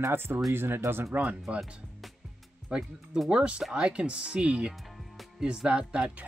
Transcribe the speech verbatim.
That's the reason it doesn't run. But like the worst I can see is that that